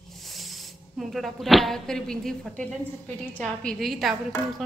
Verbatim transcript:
मुंडटा पूरा कर बिंधी फटेलानी से चा पी देगी